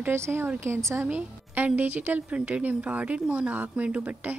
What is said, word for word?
हैं ऑर्गेन्जा में and digital printed embroidered मोनाक में दुपट्टा है।